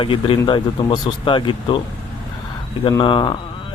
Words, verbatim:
ಆಗಿದ್ದರಿಂದ ಇದು ತುಂಬ ಸುಸ್ತಾಗಿತ್ತು. ಇದನ್ನು